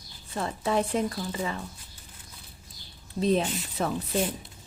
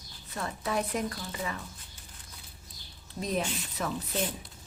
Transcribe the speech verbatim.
สอดใต้เส้นของเราเบี่ยงสองเส้น